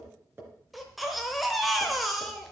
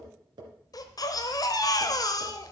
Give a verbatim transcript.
(no speech)